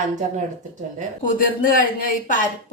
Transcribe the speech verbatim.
അഞ്ചെണ്ണം എടുത്തിട്ടുണ്ട്. കുതിർന്ന് കഴിഞ്ഞ ഈ പരിപ്പ്